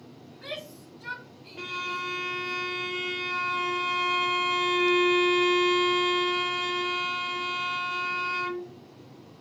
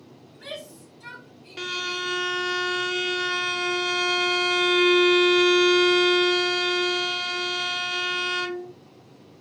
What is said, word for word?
(no speech)